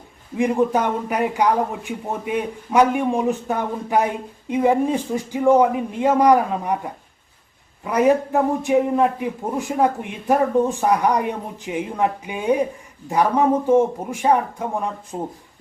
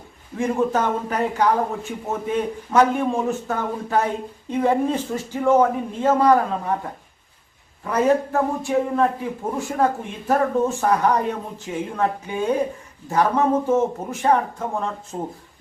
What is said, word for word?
విరుగుతూ ఉంటాయి, కాలం వచ్చిపోతే మళ్ళీ మొలుస్తూ ఉంటాయి. ఇవన్నీ సృష్టిలో అని నియమాలన్నమాట. ప్రయత్నము చేయునట్టి పురుషునకు ఇతరుడు సహాయము చేయునట్లే ధర్మముతో పురుషార్థమునర్చు